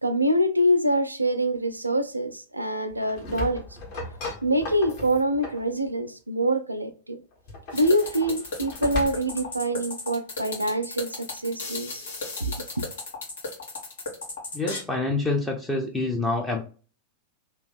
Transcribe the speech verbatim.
Communities are sharing resources and uh, knowledge, making economic resilience more collective. Do you feel people are redefining what financial success is? Yes, financial success is now a